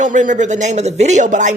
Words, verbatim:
don't remember the name of the video, but I